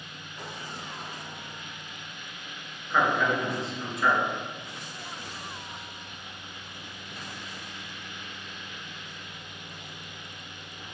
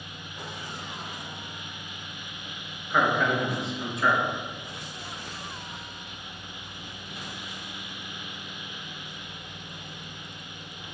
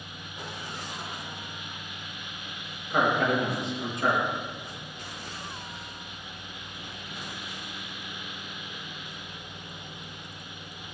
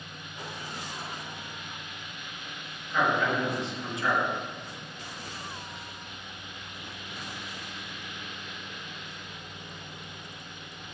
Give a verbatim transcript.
Alright, I think this is from Charlie.